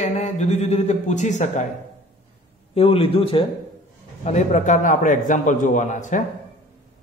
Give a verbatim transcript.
એને જુદી જુદી રીતે પૂછી શકાય એવું લીધું છે અને એ પ્રકારના આપણે એક્ઝામ્પલ જોવાના છે.